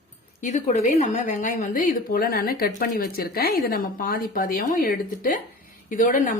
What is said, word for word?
இது கூடவே நம்ம வெங்காயம் வந்து இது போல நான் கட் பண்ணி வச்சிருக்கேன். இது நம்ம பாதி பாதியாவும் எடுத்துட்டு இதோட நம்ம